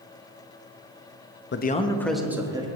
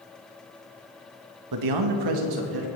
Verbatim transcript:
But the omnipresence of